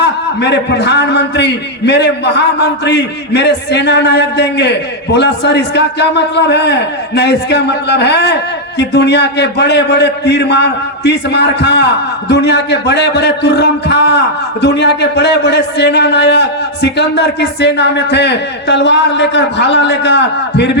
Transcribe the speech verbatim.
मेरे प्रधानमंत्री, मेरे महामंत्री, मेरे सेना नायक देंगे। बोला सर इसका क्या मतलब है? नहीं, इसका मतलब है कि दुनिया के बड़े बड़े तीर मार तीस मार खा, दुनिया के बड़े बड़े तुर्रम खा, दुनिया के बड़े बड़े सेना नायक सिकंदर की सेना में थे, तलवार लेकर भाला लेकर, फिर भी